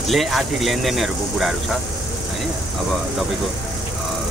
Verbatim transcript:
ले आर्थिक लेनदेनहरूको कुराहरू छ हैन। अब तपाईको